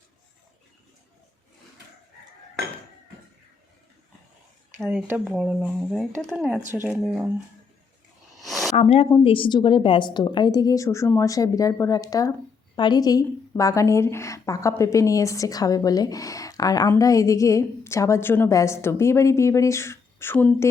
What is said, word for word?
আর এটা বড় লঙ্কা, এটা তো ন্যাচারালি বানা। আমরা এখন দেশি জোগাড়ে ব্যস্ত। আর এদিকে শ্বশুরমশাই বিরাট বড় একটা বাড়িরই বাগানের পাকা পেঁপে নিয়ে এসছে খাবে বলে। আর আমরা এদিকে যাবার জন্য ব্যস্ত। বিয়েবাড়ি বিয়েবাড়ি শুনতে